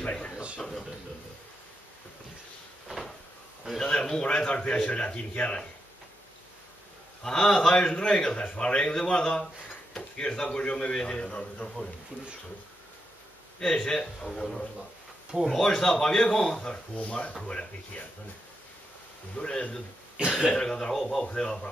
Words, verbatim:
Tätä muu ei tarvitse syödä tin kerran. Aha, það er svona reikað þess. Var eigið var það. Skýrst það hvor jag med vet det. Det är så. Oj, stoppa vi kom. Så kommer det. Då är det piket. Då är det bättre att dra upp och det var bra.